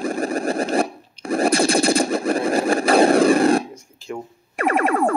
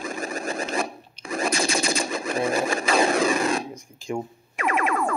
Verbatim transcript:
Let's get killed.